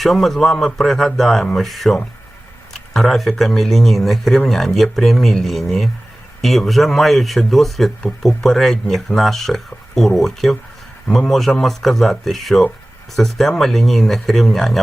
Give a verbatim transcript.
Що ми з вами пригадаємо, що графіками лінійних рівнянь є прямі лінії, і вже маючи досвід попередніх наших уроків, ми можемо сказати, що система лінійних рівнянь